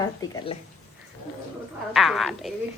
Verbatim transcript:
આવતીકાલે આ